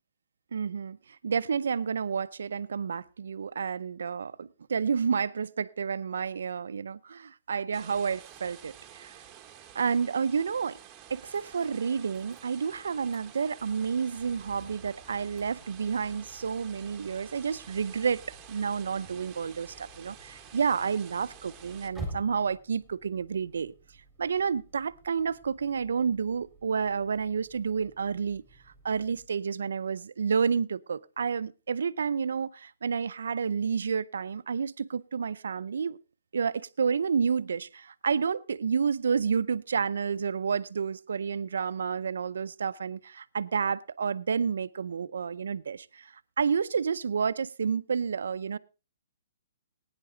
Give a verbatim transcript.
Mm-hmm. Definitely, I'm gonna watch it and come back to you and uh, tell you my perspective and my, uh, you know, idea how I felt it. And uh, you know, except for reading, I do have another amazing hobby that I left behind so many years. I just regret now not doing all those stuff, you know. Yeah, I love cooking and somehow I keep cooking every day. But you know, that kind of cooking I don't do wh- when I used to do in early early stages when I was learning to cook. I am every time, you know, when I had a leisure time, I used to cook to my family, uh, exploring a new dish. I don't use those YouTube channels or watch those Korean dramas and all those stuff and adapt or then make a mo- uh, you know dish. I used to just watch a simple uh, you know